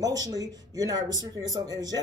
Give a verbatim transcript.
Emotionally, you're not restricting yourself energetically.